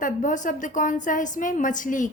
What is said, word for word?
तद्भव शब्द कौन सा है इसमें? मछली।